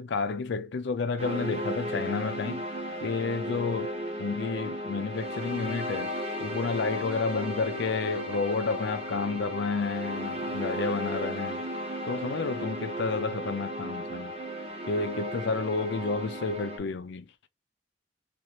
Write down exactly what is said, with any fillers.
Car की factories वगैरह का मैंने देखा था चाइना में कहीं, ये जो उनकी मैन्युफैक्चरिंग यूनिट है वो पूरा लाइट वगैरह बंद करके रोबोट अपने आप काम कर रहे हैं, गाड़ियाँ बना रहे हैं। तो समझ रहे हो तुम कितना ज़्यादा खतरनाक काम था कि कितने सारे लोगों की जॉब इससे इफेक्ट हुई होगी।